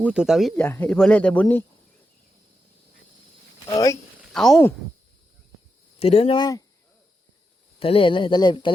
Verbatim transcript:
อู้ตัวตาวิทย์จ้ะไอ้พอเล่แต่บุญนี่เอ้ยเอาจะเดินใช่ไหมทะเลเลยทะเล